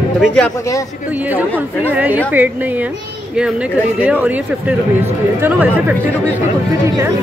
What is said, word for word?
जी आपका क्या है? तो ये जो कुल्फी है ये पेड नहीं है, ये हमने खरीदी है और ये फिफ्टी रुपीज़ की है। चलो वैसे फिफ्टी रुपीज़ की कुल्फी ठीक है।